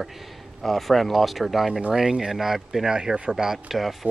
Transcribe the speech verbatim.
Uh, friend lost her diamond ring, and I've been out here for about uh, four